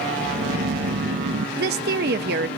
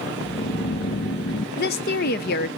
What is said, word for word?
This theory of yours